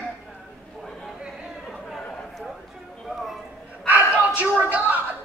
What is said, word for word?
I thought you were God.